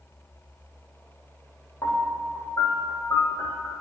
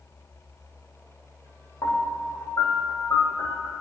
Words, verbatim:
(no speech)